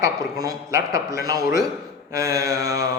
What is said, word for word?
Laptop இருக்கணும். Laptop இல்லைன்னா ஒரு